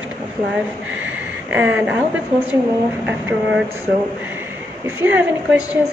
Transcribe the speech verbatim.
of life, and I'll be posting more afterwards. So if you have any questions